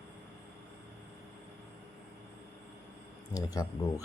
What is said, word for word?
นี่นะครับดู